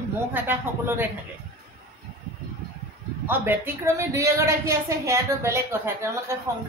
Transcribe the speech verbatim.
মোহ এটা সকলোৰে থাকে অ ব্যতিক্ৰমী দুই এগৰাকী আছে হেয়াটো বেলেগ কথা তেওঁলোকে